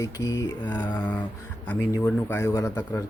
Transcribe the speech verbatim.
की आम्ही निवडणूक आयोगाला तक्रार